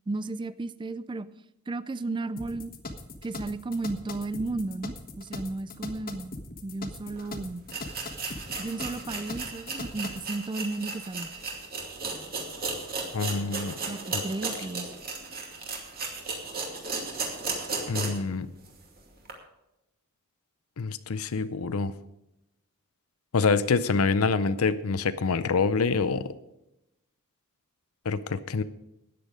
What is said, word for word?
No sé si viste eso, pero creo que es un árbol que sale como en todo el mundo, ¿no? O sea, no es como de un solo, de un solo país, sino como que es en todo el mundo que sale. Mm, ¿O tú crees? O- mm, no estoy seguro. O sea, es que se me viene a la mente, no sé, como el roble o... Pero creo que...